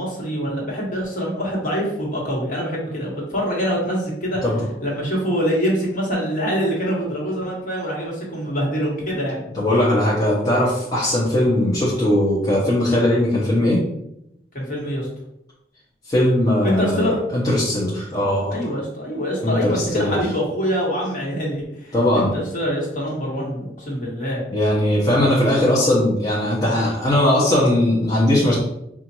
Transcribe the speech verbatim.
مصري والّا باحب يا اسطى لمّا واحد ضعيف ويبقى قوي، أنا باحب كده، باتفرّج أنا واتمزّج كده طب لمّا أشوفه ل يمسك مثلًا العيال اللي كانوا بيضربوه زمان فاهم، ويروح جاي ماسكهم مبهدلهم كده يعني. طب اقول لك على حاجه، تعرف احسن فيلم شفته كفيلم خيال علمي كان فيلم ايه؟ كان فيلم إيه يا اسطى؟ فيلم Interstellar؟ انترستيلر. اه أيوه يا اسطى، أيوه يا اسطى، أيوه أنت كده حبيبي انترستيلر وأخويا وعم عيالي. طبعا. Interstellar يا اسطى number one أقسم بالله. يعني فاهم، انا في الاخر اصلا يعني انت، انا اصلا ما عنديش